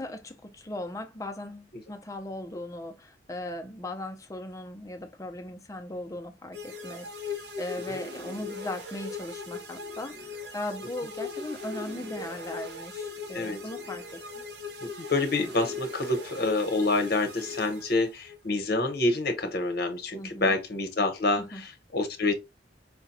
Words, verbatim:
Açık uçlu olmak, bazen hatalı olduğunu, eee, bazen sorunun ya da problemin sende olduğunu fark etmek, eee, ve onu düzeltmeye çalışmak hatta. Aaa, bu gerçekten önemli değerlermiş. Eee, Evet. bunu fark ettim. Hı hı. Böyle bir basmakalıp, eee, olaylarda sence mizahın yeri ne kadar önemli? Hı Çünkü hı. belki Hı mizahla hı. o süre